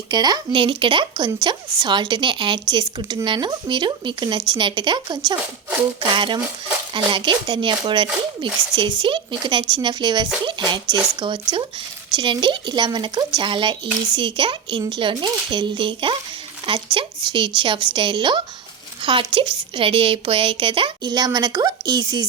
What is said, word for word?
ఇక్కడ నేను ఇక్కడ కొంచెం సాల్ట్ని యాడ్ చేసుకుంటున్నాను. మీరు మీకు నచ్చినట్టుగా కొంచెం ఉప్పు, కారం అలాగే ధనియా పౌడర్ని మిక్స్ చేసి మీకు నచ్చిన ఫ్లేవర్స్ని యాడ్ చేసుకోవచ్చు. చూడండి, ఇలా మనకు చాలా ఈజీగా ఇంట్లోనే హెల్తీగా అచ్చం స్వీట్ షాప్ స్టైల్లో హాట్ చిప్స్ రెడీ అయిపోయాయి కదా. ఇలా మనకు ఈజీ